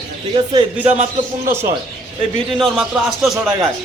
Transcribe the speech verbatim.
ঠিক আছে, দুইটা মাত্র পনেরোশো, এই বিউটি নর মাত্র আটশোশো টাকায়।